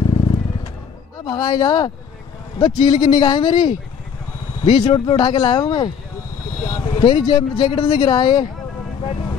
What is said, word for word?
भगाई जा तो चील की निगाह है मेरी, बीच रोड पे उठा के लाया हूँ मैं, तेरी जेब जैकेट में से गिरा है ये।